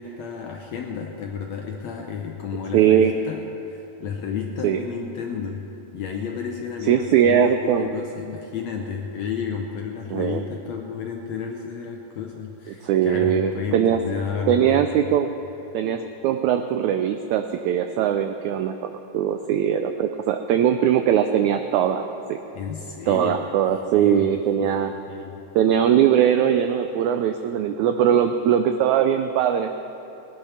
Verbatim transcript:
esta agenda, ¿te acuerdas? Esta, eh, como las Sí, revistas, las revistas de sí, Nintendo. Y ahí aparecían sí es algunos juegos y cierto. cosas, imagínate. Había que comprar unas revistas Sí, para poder enterarse de las cosas. Que ahora uno sí. puede Tenías, internet a verlo. tenías que, com- tenías que comprar tus revistas, así que ya saben qué onda con los tubos. Sí, era otra cosa. Tengo un primo que las tenía todas, sí. En serio, Todas, todas, oh, sí. Tenía, increíble. tenía un librero lleno de puras revistas de Nintendo, pero lo, lo que estaba bien padre